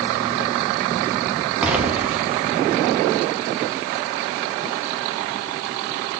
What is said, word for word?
(no speech)